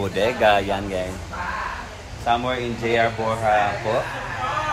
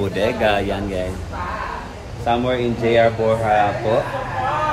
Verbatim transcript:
Bodega, yan guys. Somewhere in J R Borja po.